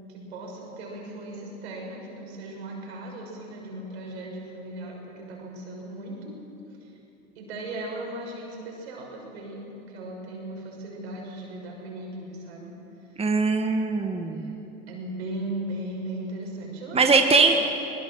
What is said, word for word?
Que possa ter uma influência externa, que não seja um acaso, assim, né, de uma tragédia familiar, porque tá acontecendo muito. E daí ela é uma agente especial do F B I, porque ela tem uma facilidade de lidar com enigmas, sabe? Hum. É, é bem, bem, bem interessante. Eu não Mas sei aí se tem